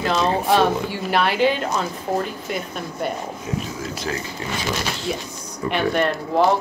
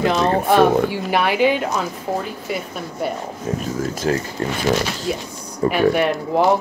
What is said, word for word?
No, um, United on forty-fifth and Bell. And do they take insurance? Yes. Okay. And then Walgreens.